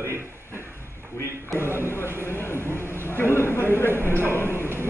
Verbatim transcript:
우리